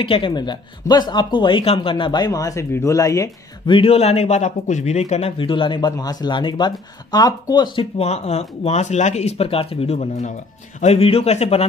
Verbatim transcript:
क्या क्या मिल रहा है, बस आपको वही काम करना है भाई। वहां से वीडियो लाइए, वीडियो लाने के बाद आपको कुछ भी नहीं करना। वीडियो लाने के बाद वहां से लाने के बाद आपको सिर्फ वहां वहां से लाके इस प्रकार से वीडियो बनाना होगा। और वीडियो कैसे बनाना